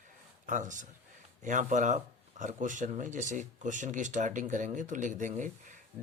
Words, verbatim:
Answer. यहाँ पर आप हर क्वेश्चन में जैसे क्वेश्चन की स्टार्टिंग करेंगे तो लिख देंगे